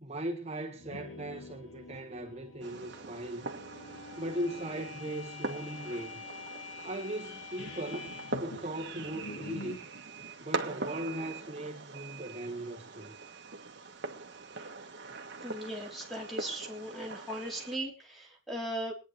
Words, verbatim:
might hide sadness and pretend everything is fine, but inside they slowly break. I wish people could talk more freely, but the world has made truth a dangerous thing. Yes, that is true. And honestly, uh,